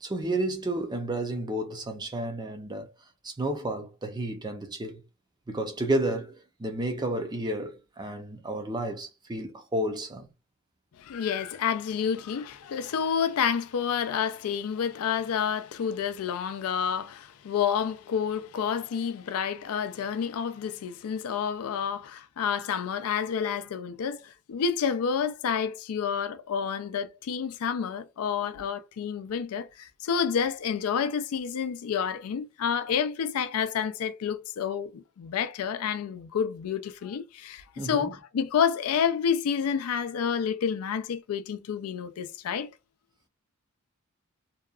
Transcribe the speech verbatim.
So here is to embracing both the sunshine and uh, snowfall, the heat and the chill, because together they make our year and our lives feel wholesome. Yes, absolutely. So, thanks for uh, staying with us uh, through this long, uh, warm, cold, cozy, bright uh, journey of the seasons of uh, uh, summer as well as the winters. Whichever sides you are on, the team summer or uh, team winter. So, just enjoy the seasons you are in. Uh, every si- uh, sunset looks so better and good, beautifully. So, Mhm. because every season has a little magic waiting to be noticed, right?